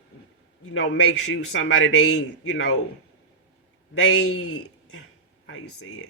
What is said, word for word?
you know, makes you somebody they, you know, they, how you say it?